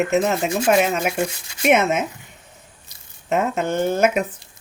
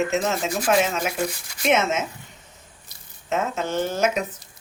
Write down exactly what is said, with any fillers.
എന്തെങ്കിലും പറയാം, നല്ല ക്രിസ്പിയാണ്. നല്ല ക്രിസ്പി